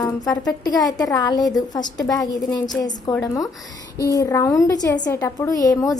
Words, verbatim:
పర్ఫెక్ట్గా అయితే రాలేదు ఫస్ట్ బ్యాగ్ ఇది నేను చేసుకోవడము. ఈ రౌండ్ చేసేటప్పుడు ఏమో